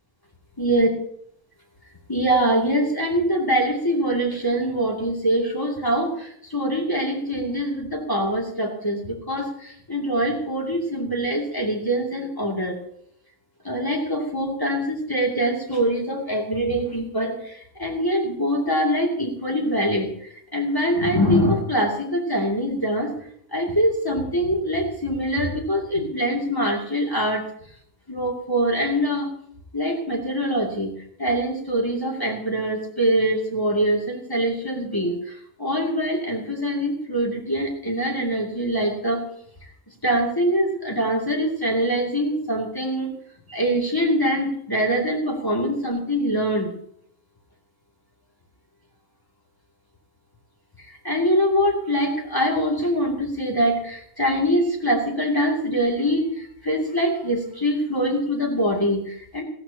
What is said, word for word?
Yes. Yeah, yes, and in the balance evolution, what you say shows how storytelling changes with the power structures because in royal court it symbolizes allegiance and order. Uh, like uh, folk dances tell, tell stories of everyday people, and yet both are like equally valid. And when I think of classical Chinese dance, I feel something like similar because it blends martial arts, folklore, and uh, like methodology, telling stories of emperors, spirits, warriors, and celestial beings, all while emphasizing fluidity and inner energy like the dancing is a dancer is channelizing something ancient than rather than performing something learned. And you know what? Like I also want to say that Chinese classical dance really feels like history flowing through the body, and